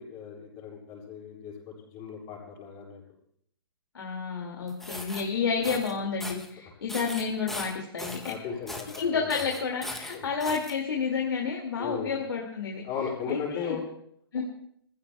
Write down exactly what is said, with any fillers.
ఆహ్, ఇద్దరం కలిసి జేసుకోవచ్చు జిమ్‌లో పార్ట్నర్‌లాగా అన్నట్టు. ఆ! ఓకే. ఈ ఈ ఐడియా బావుందండి. ఈసారి నేను గూడా పాటిస్తా ఇది. పాటించండి తప్పకుండా. ఇంకొకళ్ళకి కూడా అలవాటు చేసి నిజంగానే బా హ్మ్. ఉపయోగపడుతుందిది. అవును. అయితే ఎందుకంటే హ్మ్.